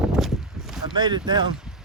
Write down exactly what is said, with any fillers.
I made it down